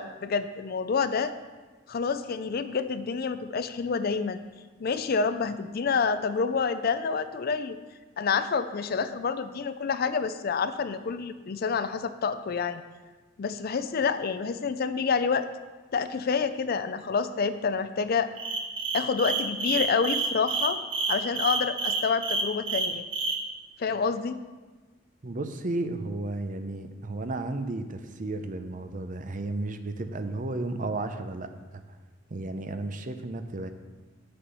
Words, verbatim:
بجد الموضوع ده خلاص يعني ليه بجد الدنيا ما تبقاش حلوة دايما؟ ماشي يا رب هتدينا تجربة ادالنا وقت قليل. انا عارفة مش هدخل برضو الدين وكل حاجة، بس عارفة ان كل انسان على حسب طاقته يعني. بس بحس لا، يعني بحس الانسان بيجي عليه وقت لا كفاية كده، انا خلاص تعبت، انا محتاجة اخد وقت كبير قوي في راحة علشان اقدر استوعب تجربة تانية. فاهم قصدي؟ بصي، هو يعني هو انا عندي تفسير للموضوع ده. هي مش بتبقى اللي هو يوم او عشرة، لا. يعني انا مش شايف انها بتبقى